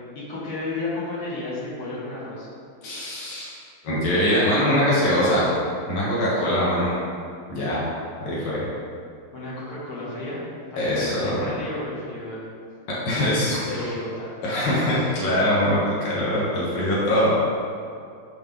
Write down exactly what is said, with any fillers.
¿Y con qué bebida acompañarías el pollo con arroz? ¿Con qué bebida? Mano, una gaseosa. Una Coca-Cola, mano. Ya, ahí fue. ¿Una Coca-Cola fría? ¿Para derretir Eso. frío o el frío de, Eso. de Bogotá? Claro, mano, para el calor, para el frío todo.